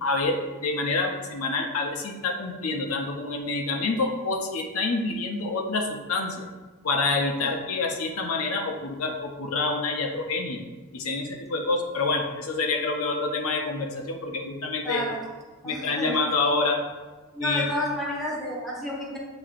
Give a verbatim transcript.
a ver de manera semanal, a ver si está cumpliendo tanto con el medicamento o si está ingiriendo otra sustancia para evitar que así de esta manera ocurra, ocurra una iatrogenia y sean ese tipo de cosas. Pero bueno, eso sería creo que otro tema de conversación porque justamente claro. me están llamando ahora. No, de todas maneras ha sido muy